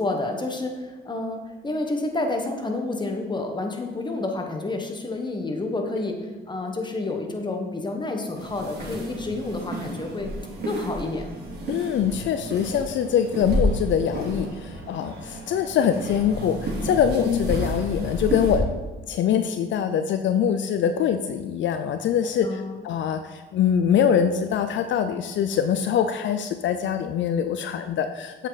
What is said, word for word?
错的，就是，嗯，因为这些代代相传的物件，如果完全不用的话，感觉也失去了意义。如果可以，呃，就是有这种比较耐损耗的，可以一直用的话，感觉会更好一点。嗯，确实，像是这个木质的摇椅，哦，真的是很坚固。这个木质的摇椅呢，就跟我前面提到的这个木质的柜子一样啊，真的是啊、呃，嗯，没有人知道它到底是什么时候开始在家里面流传的。那